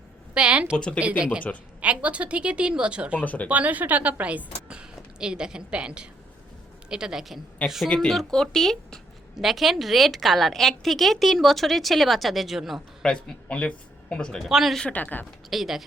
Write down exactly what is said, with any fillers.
Pant বছর থেকে তিন বছর, এক বছর থেকে তিন বছর পনেরোশো টাকা প্রাইস। এই দেখেন প্যান্ট, এটা দেখেন সুন্দর কোটি, দেখেন রেড কালার, এক থেকে তিন বছরের ছেলে বাচ্চাদের জন্য প্রাইস অনলি পনেরোশো টাকা। পনেরোশো টাকা। এই দেখেন